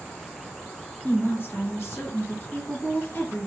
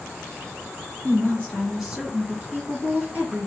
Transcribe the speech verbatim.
He must have a certainty capable of ever